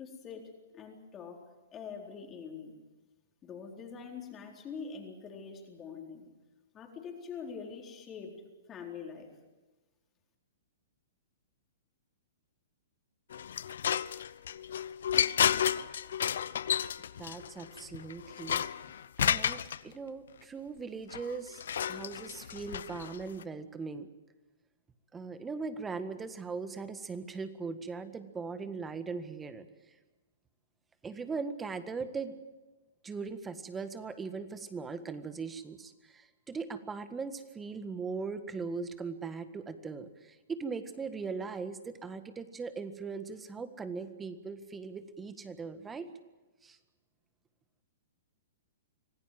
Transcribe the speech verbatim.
to sit and talk every evening. Those designs naturally encouraged bonding. Architecture really shaped family life. That's absolutely. And you know, true villages houses feel warm and welcoming. Uh, you know, my grandmother's house had a central courtyard that brought in light and air. Everyone gathered there during festivals or even for small conversations. Today, apartments feel more closed compared to other. It makes me realize that architecture influences how connect people feel with each other, right?